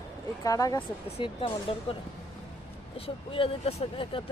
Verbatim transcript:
এই কাড়া গাছের সিট তেমন ডর করে এসব পুইয়া যেতেছে।